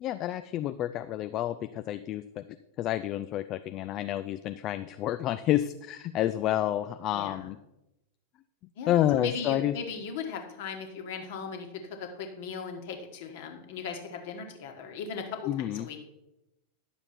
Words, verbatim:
Yeah, that actually would work out really well because I do because I do enjoy cooking, and I know he's been trying to work on his as well, Yeah. um Yeah, so uh, maybe so I you do maybe you would have time if you ran home and you could cook a quick meal and take it to him, and you guys could have dinner together, even a couple times a Mhm. week.